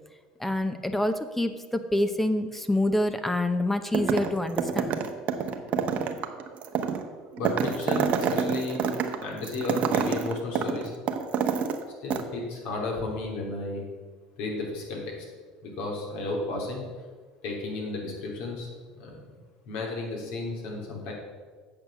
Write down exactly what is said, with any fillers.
and it also keeps the pacing smoother and much easier to understand. But fiction, especially fantasy or heavy emotional stories, still hits harder for me when I read the physical text because I love pausing, taking in the descriptions, and imagining the scenes and sometimes